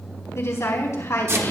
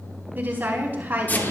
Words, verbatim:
The desire to hide them